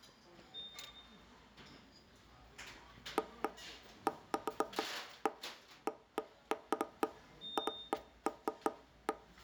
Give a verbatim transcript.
(no speech)